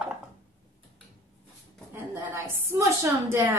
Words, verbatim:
And then I smush them down.